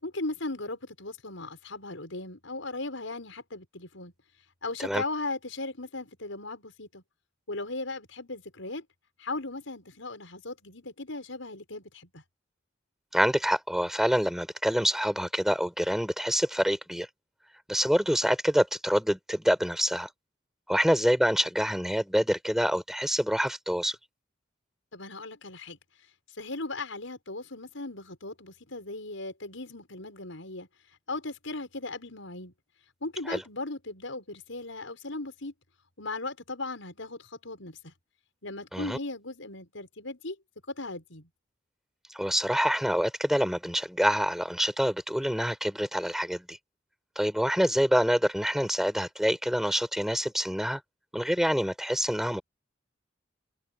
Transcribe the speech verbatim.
ممكن مثلًا جرّبوا تتواصلوا مع أصحابها القدام أو قرايبها يعني حتى بالتليفون، أو تمام. شجّعوها تشارك مثلًا في تجمعات بسيطة، ولو هي بقى بتحب الذكريات حاولوا مثلًا تخلقوا لحظات جديدة كده شبه اللي كانت بتحبها. عندِك حق، هو فعلًا لمّا بتكلم صحابها كده أو الجيران بتحس بفرق كبير، بس برضه ساعات كده بتتردد تبدأ بنفسها. هو إحنا إزاي بقى نشجعها إن هي تبادر كده أو تحس براحة في التواصل؟ طب أنا هاقول لك على حاجة، سهّلوا بقى عليها التواصل مثلًا بخطوات بسيطة زي تجهيز مكالمات جماعية أو تذكيرها كده قبل المواعيد، ممكن بقى حلو. ت برضه تبدأوا برسالة أو سلام بسيط، ومع الوقت طبعًا هتاخد خطوة بنفسها، لمّا تكون اهم. هي جزء من الترتيبات دي ثقتها هتزيد. هو الصراحة إحنا أوقات كده لمّا بنشجعها على أنشطة بتقول إنها كبرت على الحاجات دي. طيب هو إحنا إزاي بقى نقدر إن إحنا نساعدها تلاقي كده نشاط يناسب سنها من غير يعني ما تحس إنها م